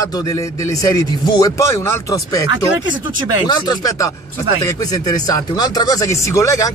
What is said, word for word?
Delle, delle serie tv. E poi un altro aspetto, anche perché se tu ci pensi, un altro aspetto, aspetta vai. Che questo è interessante, un'altra cosa che si collega anche